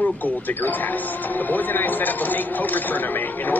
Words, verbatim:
Gold Digger test. The boys and I set up a big poker tournament in order